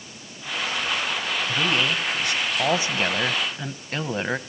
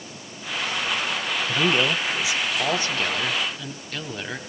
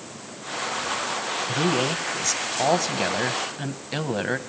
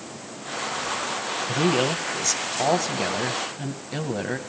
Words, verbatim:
Rio is altogether an illiterate